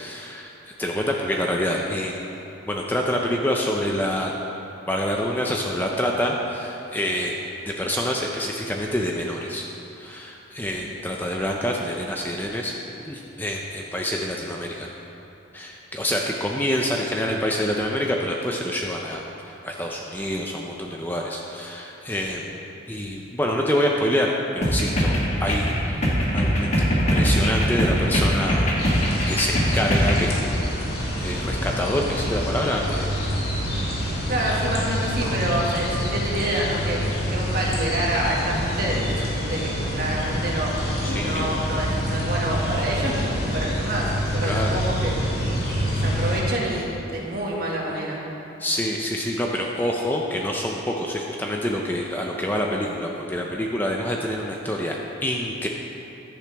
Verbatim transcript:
Te lo cuentas porque es la realidad. Eh, bueno, trata la película sobre la, valga la redundancia, sobre la trata eh, de personas, específicamente de menores. Eh, trata de blancas, de nenas y de nenes eh, en países de Latinoamérica. O sea, que comienzan en general en países de Latinoamérica, pero después se lo llevan a, a Estados Unidos, a un montón de lugares. Eh, y bueno, no te voy a spoilear, pero insisto, hay un argumento impresionante de la persona que se encarga, que eh, rescatador, que es la palabra. Claro, seguramente sí, pero se tiene idea de que uno va a liberar a esta gente de que claramente no es bueno para ellos, pero es más, pero como que se aprovechan de muy mala manera. Sí, sí, sí, no, pero ojo, que no son pocos, es justamente lo que, a lo que va la película, porque la película, además de tener una historia increíble,